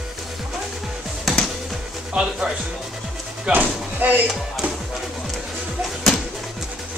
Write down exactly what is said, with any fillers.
Other person. Go. Hey.